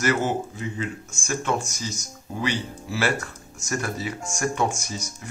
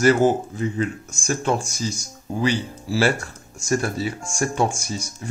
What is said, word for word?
zéro virgule soixante-seize huit mètres, c'est-à-dire soixante-seize